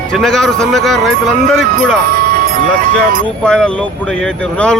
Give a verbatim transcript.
చిన్నగారు సన్నగారు రైతులందరికీ కూడా లక్ష రూపాయల లోపుడు ఏదైతే రుణాలు